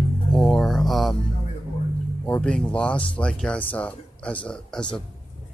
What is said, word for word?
or um, or being lost, like as a as a as a